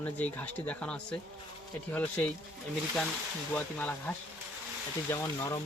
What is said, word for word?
যে ঘাসটি দেখানো আছে এটি হলো সেই আমেরিকান গুয়াতিমালা ঘাস। এটি যেমন নরম